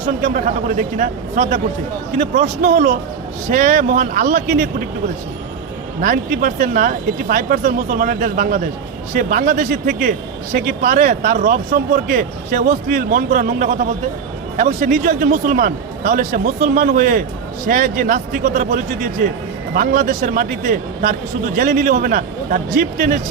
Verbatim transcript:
শাসনকে আমরা খাটো করে দেখছি না, শ্রদ্ধা করছি। কিন্তু প্রশ্ন হলো সে মহান আল্লাহকে নিয়ে কটূক্তি করেছে। নাইনটি পার্সেন্ট না এইটি ফাইভ পার্সেন্ট মুসলমানের দেশ বাংলাদেশ। সে বাংলাদেশি থেকে সে কি পারে তার রব সম্পর্কে সে অশ্লীল মন করা নোংরা কথা বলতে? এবং সে নিজেও একজন মুসলমান। তাহলে সে মুসলমান হয়ে সে যে নাস্তিকতার পরিচয় দিয়েছে বাংলাদেশের মাটিতে, তার শুধু জেলে নিলে হবে না, তার জিপ টেনে